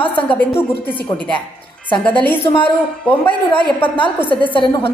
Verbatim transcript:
ಸಂಘವೆಂದು ಗುರುತಿಸಿಕೊಂಡಿದೆ. ಸಂಘದಲ್ಲಿ ಸುಮಾರು ಒಂಬೈನೂರ ಎಪ್ಪತ್ನಾಲ್ಕು ಸದಸ್ಯರನ್ನು